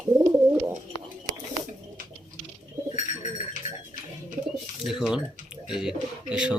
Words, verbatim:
দেখুন এই যে